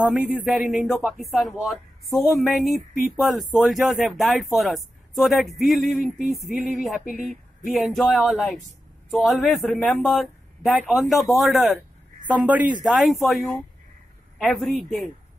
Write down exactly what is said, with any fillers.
Hamid is there in Indo-Pakistan war. So many people, soldiers have died for us, so that we live in peace, we live happily, we enjoy our lives. So always remember that on the border, somebody is dying for you every day.